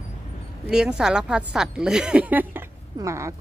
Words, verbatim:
เลี้ยงสารพัดสัตว์เลยหมา